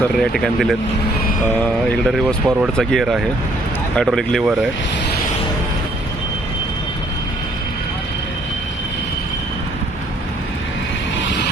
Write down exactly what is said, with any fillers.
तर या ठिकाणी दिलेत. इकडे रिव्हर्स फॉरवर्डचा गिअर आहे, हायड्रॉलिक लिव्हर आहे.